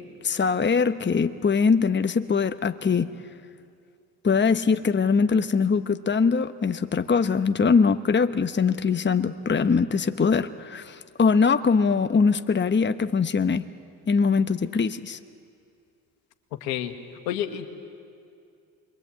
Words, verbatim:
saber que pueden tener ese poder a que pueda decir que realmente lo estén ejecutando es otra cosa. Yo no creo que lo estén utilizando realmente ese poder, o no como uno esperaría que funcione en momentos de crisis. Ok, oye, y